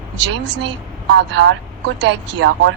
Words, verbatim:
James ने आधार को tag किया और